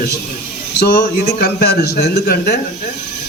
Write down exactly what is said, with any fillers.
So ఇది comparison. ఎందుకంటే